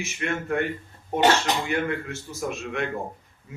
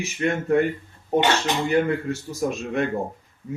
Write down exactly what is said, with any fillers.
Świętej otrzymujemy Chrystusa żywego.